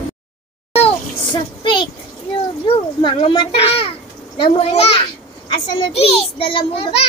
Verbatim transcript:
Sapik. Mga mata. Namula. Asa na please? Dala mo ba?